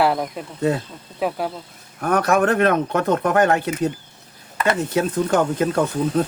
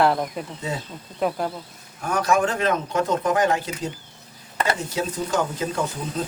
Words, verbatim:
เราเขียนเด้เจ้าครับอ๋อเขาได้พี่น้องขอโทษขอให้หลายเขียนผิดแค่นี้เขียนศูนย์เก้าไปเขียนเก้าศูนย์